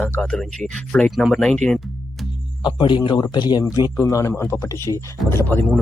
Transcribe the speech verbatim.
காத்துருந்துச்சு. Flight number nineteen அப்படிங்கிற ஒரு பெரிய மீட்பு விமானம் அனுப்பப்பட்டுச்சு. அதில் பதிமூணு